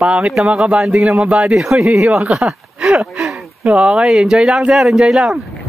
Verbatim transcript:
Pangit naman ka banding ng mga body mo, iniiwan ka. Okay, enjoy lang sir, enjoy lang.